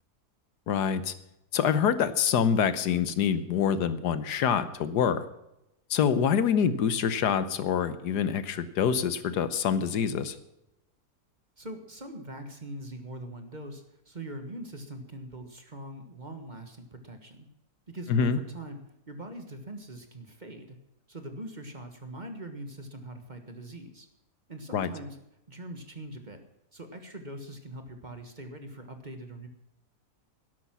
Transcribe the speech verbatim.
Right. So I've heard that some vaccines need more than one shot to work. So why do we need booster shots or even extra doses for do- some diseases? So, some vaccines need more than one dose so your immune system can build strong, long lasting protection. Because over Hmm. time, your body's defenses can fade, so the booster shots remind your immune system how to fight the disease. And Right. sometimes germs change a bit, so extra doses can help your body stay ready for updated or new.